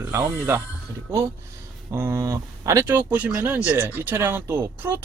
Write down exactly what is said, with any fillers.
나옵니다. 그리고 어, 아래쪽 보시면은 이제 이 차량은 또 프로